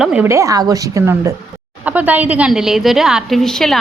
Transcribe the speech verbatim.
ഇവിടെ ആഘോഷിക്കുന്നുണ്ട്. അപ്പോൾ ദാ ഇത് കണ്ടില്ലേ, ഇതൊരു ആർട്ടിഫിഷ്യൽ